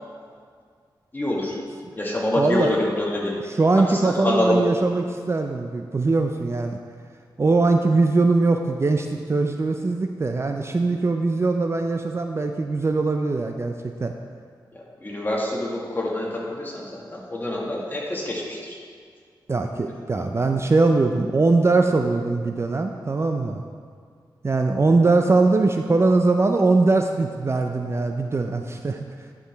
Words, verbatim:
iyi olur. Yaşamamak iyi olur. Şu anki kafamda yaşamak isterdim. Biliyor musun yani? O anki vizyonum yoktu. Gençlik, tecrübesizlik de. Yani şimdiki o vizyonla ben yaşasam belki güzel olabilir ya gerçekten. Ya, üniversitede bu koronaya takılırsan zaten o dönemler enfes geçmiştir. Ya, ki, ya ben şey alıyordum. on ders alıyordum bir dönem. Tamam mı? Yani on ders aldığım için korona zamanı on ders bit verdim yani bir dönem.